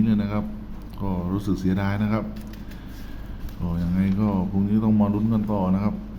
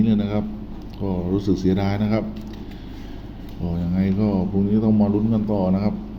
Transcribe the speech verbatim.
นี่นะครับก็รู้สึกเสียดายนะครับก็ยังไงก็พรุ่งนี้ต้องมาลุ้นกันต่อนะครับ